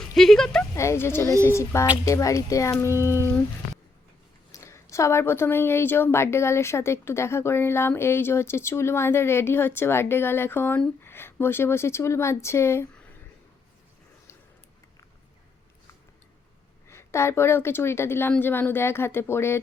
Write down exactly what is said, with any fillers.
এই যে চলে এসেছি বার্থডে বাড়িতে। আমি সবার প্রথমেই এই যে বার্থডে গার্লের সাথে একটু দেখা করে নিলাম। এই যে হচ্ছে চুল বাঁধে রেডি হচ্ছে বার্থডে গার্ল, এখন বসে বসে চুল বাঁধছে। তারপরে ওকে চুড়িটা দিলাম যে মানু দেখ হাতে পরে,